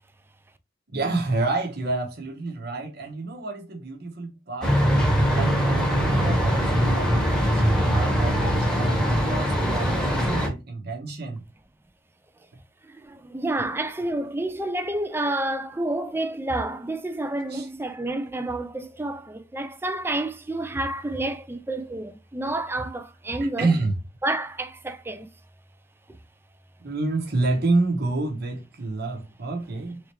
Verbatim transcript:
Yeah, right. You are absolutely right. And you know what is the beautiful part about that also happens uh, when when because we are dancing with intention. Yeah, absolutely. So letting uh, go with love. This is our next segment about this topic. Like sometimes you have to let people go, not out of anger, but acceptance. Means letting go with love. Okay.